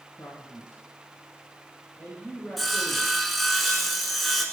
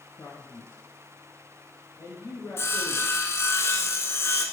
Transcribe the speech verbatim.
properties. And you wrap those